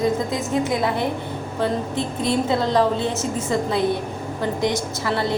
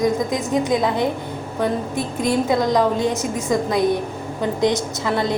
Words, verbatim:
तर तेच घेतलेलं आहे, पण ती क्रीम त्याला लावली अशी दिसत नाही आहे, पण टेस्ट छान आली.